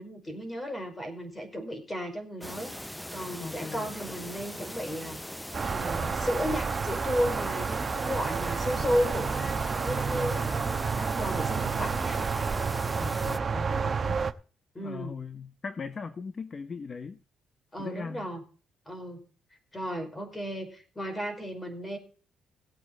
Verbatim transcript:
Ừm, chị mới nhớ là vậy mình sẽ chuẩn bị trà cho người lớn, còn trẻ con thì mình nên chuẩn bị, à, ờ, sữa nha, sữa chua mà những cái loại mà xôi xôi cũng, a, healthy á, an toàn vệ sinh thực phẩm nha. Ờ, Ừm. hồi các bé chắc là cũng thích cái vị đấy, dễ Ừ, đúng ăn. rồi. Ừ, rồi, ô kê. Ngoài ra thì mình nên